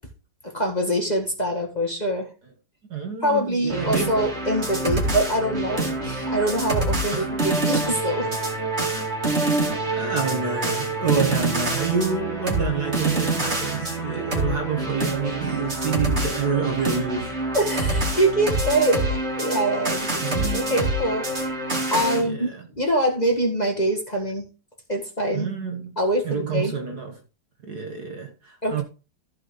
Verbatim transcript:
a conversation starter for sure. Mm, Probably yeah. also empathy, but I don't know. I don't know how open it would be. So I don't know. Oh, damn. You wonder, like, what will happen for you when you see the error of your youth? you keep trying. Yeah. Okay, cool. Um, Yeah. you know what? Maybe my day is coming. It's fine. Mm, I'll wait for it'll the come day. soon enough. Yeah, yeah. Okay. Um,